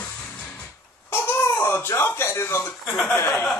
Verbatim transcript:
Oh, Joe getting in on the game.